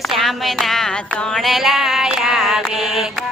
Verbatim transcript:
શ્યામના સોણલા આવે